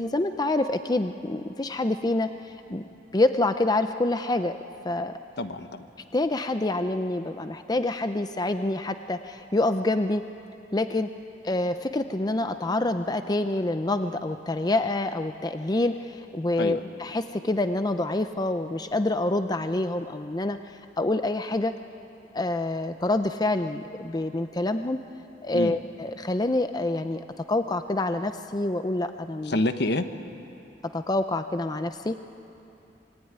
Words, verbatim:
زي ما أنت عارف أكيد ما فيش حد فينا بيطلع كده عارف كل حاجة، طبعًا، طبعًا. فمحتاجة حد يعلّمني، بابقى محتاجة حد يساعدني حتى يُقف جنبي، لكن آآ فكرة إن أنا أتعرّض بقى تاني للنقد أو التريقة أو التقليل أيوه. وأحس كده إن أنا ضعيفة ومش قادرة أرُد عليهم أو إن أنا أقول أي حاجة آآ كرَد فعل ب من كلامهم، آآ إمم. خلّاني آآ يعني أتقوقع كده على نفسي وأقول لأ أنا م خلّاكِ إيه؟ أتقوقع كده مع نفسي